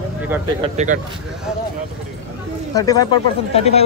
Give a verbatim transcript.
ticket ticket ticket thirty five पर person thirty five